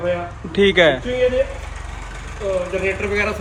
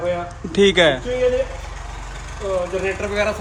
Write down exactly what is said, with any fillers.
ਹੋਇਆ। ਠੀਕ ਹੈ। ਇਹਦੇ ਜਨਰੇਟਰ ਵਗੈਰਾ